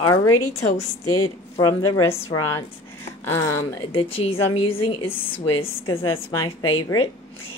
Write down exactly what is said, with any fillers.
already toasted from the restaurant. Um, the cheese I'm using is Swiss because that's my favorite.